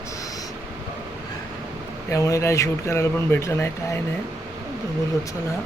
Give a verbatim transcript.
त्यामुळे काही शूट करायला पण भेटलं नाही, काय नाही. तर बोललो चला